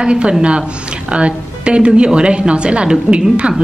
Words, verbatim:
cái phần uh, tên thương hiệu ở đây nó sẽ là được đính thẳng